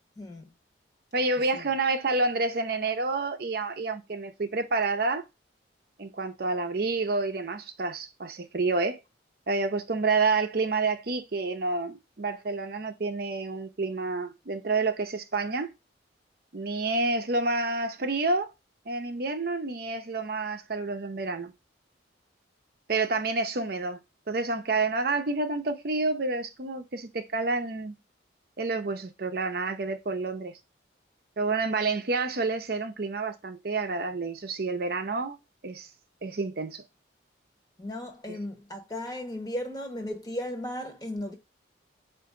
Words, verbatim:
Mm, Pero yo viajé sí. una vez a Londres en enero y, a- y aunque me fui preparada en cuanto al abrigo y demás, ostras, pasé frío, ¿eh? Estoy acostumbrada al clima de aquí, que no, Barcelona no tiene un clima dentro de lo que es España, ni es lo más frío en invierno, ni es lo más caluroso en verano, pero también es húmedo. Entonces, aunque no haga quizá tanto frío, pero es como que se te calan en los huesos, pero claro, nada que ver con Londres. Pero bueno, en Valencia suele ser un clima bastante agradable. Eso sí, el verano es, es intenso. No, Sí, sí. em, acá en invierno me metí al mar en noviembre